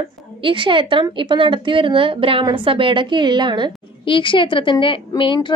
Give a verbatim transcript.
ഈ ക്ഷേത്രം ഇപ്പൊ നടത്തി വരുന്നത് ബ്രാഹ്മണ സഭയുടെ കീഴിലാണ്. ഈ ക്ഷേത്രത്തിന്റെ മെയിൻ